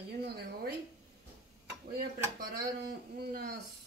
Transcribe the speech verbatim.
El desayuno de hoy voy a preparar un, unas